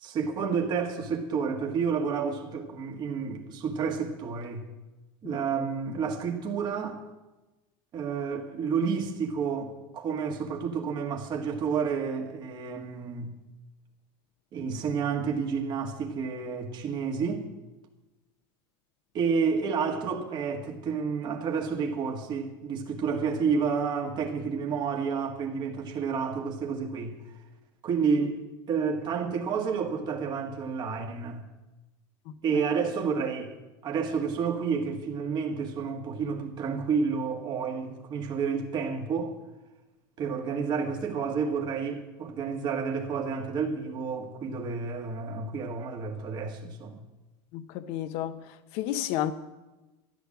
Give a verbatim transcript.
secondo e terzo settore, perché io lavoravo su, in, su tre settori. La, la scrittura, eh, l'olistico, come, soprattutto come massaggiatore e, e insegnante di ginnastiche cinesi, e, e l'altro è te, te, attraverso dei corsi di scrittura creativa, tecniche di memoria, apprendimento accelerato, queste cose qui. Quindi eh, tante cose le ho portate avanti online e adesso vorrei... Adesso che sono qui e che finalmente sono un pochino più tranquillo, ho il, comincio ad avere il tempo per organizzare queste cose, vorrei organizzare delle cose anche dal vivo qui, dove, eh, qui a Roma, dove abito adesso, insomma. Ho capito. Fighissima